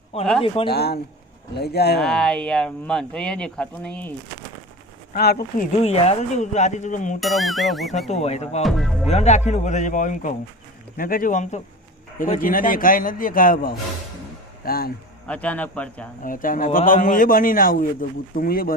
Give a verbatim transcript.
ઓને દેખોની લઈ જાય હા યાર મન તો એ દેખાતું નહીં હા તો કીધું યાર તો જે આથી તો મૂતરા મૂતરા ઉભો થતો હોય તો પાવ ધ્યાન રાખીને ઉભો થજે પાવ એમ કહું ને કે જો આમ તો એ તો જીના દેખાય નથી દેખાય પાવ તાન અચાનક પરચા અચાનક તો પાવ મુએ બની ના આવું એ તો તું મુએ